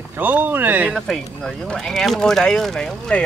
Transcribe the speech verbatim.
Chú này nó phiền rồi, nhưng mà anh em ngồi đây này không này